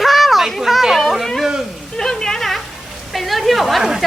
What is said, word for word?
ท่าหรอมีท่าหรอเรื่องเนี้ยนะเป็นเรื่องที่บอกว่าหนู